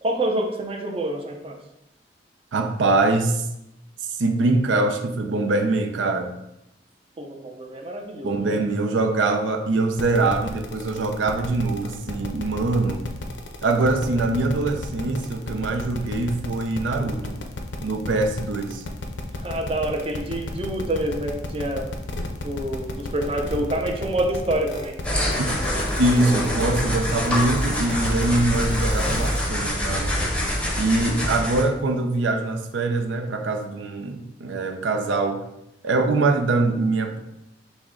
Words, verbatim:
Qual que é o jogo que você mais jogou na sua infância? Rapaz, se brincar, eu acho que foi Bomberman, cara. Pô, o Bomberman é maravilhoso, né? Bomberman eu jogava e eu zerava e depois eu jogava de novo, assim, mano. Agora, assim, na minha adolescência, o que eu mais joguei foi Naruto, no P S dois. Ah, da hora, aquele de, de luta mesmo, né? Tinha o- os personagens que eu lutava, mas tinha um modo história também. Isso, nossa, eu gostava muito e eu e minha irmã jogava bastante, cara. E agora, quando eu viajo nas férias, né, para casa de um é, casal, é o marido da minha